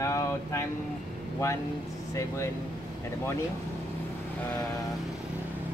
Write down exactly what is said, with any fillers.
Now time one seven at the morning. Uh,